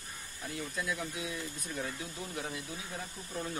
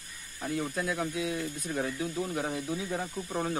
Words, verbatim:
आणि एवढ्याने एक आमचे दुसरे घर आहेत, दोन दोन घरं आहेत, दोन्ही घरात खूप प्रॉब्लेम